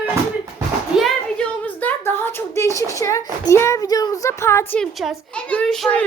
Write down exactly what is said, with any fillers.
Diğer videomuzda daha çok değişik şeyler. Diğer videomuzda parti yapacağız. Evet, görüşürüz.